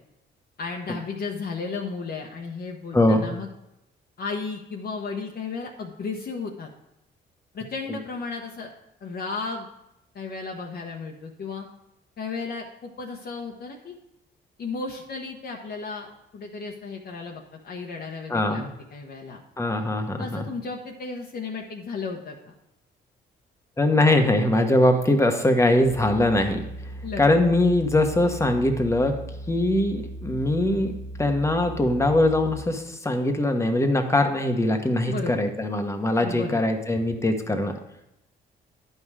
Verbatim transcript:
आणि दहावीच्या झालेलं मूल आहे आणि हे हो. बोलताना मग आई किंवा वडील काही वेळेला अग्रेसिव्ह होतात. प्रचंड प्रमाणात असं राग काही वेळेला बघायला मिळतो किंवा काही वेळेला खूपच असं होतं ना, की इमोशनली ते आपल्याला कुठेतरी असं हे करायला बघतात. आई रडायला वगैरे हां. लागते काही वेळेला. हां, हां, हां, मग असं हां. तुमच्या बाबतीत काही असं सिनेमॅटिक झालं होतं का? अ, नाही, नाही. माझ्या बाबतीत असं काही झालं नाही. कारण लक्ष्मी. मी जसं सांगितलं, की मी त्यांना तोंडावर जाऊन असं सांगितलं नाही, म्हणजे नकार नाही दिला, की नाहीच बरोबर. करायचं आहे मला. मला जे बरोबर. करायचं आहे मी तेच करणार.